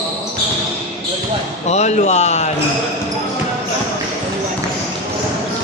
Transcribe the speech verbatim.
All one.